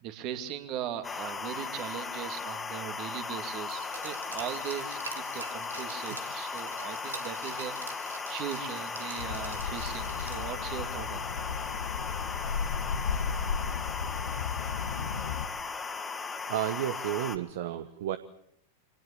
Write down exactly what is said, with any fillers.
They facing uh, uh, very challenges on their daily basis. They all this keep the country safe. So I think that is a huge uh, the uh, facing. So what's your thought on that? Uh, yes, you know, means uh, what